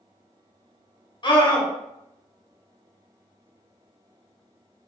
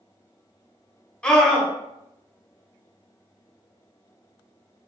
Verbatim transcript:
Ah!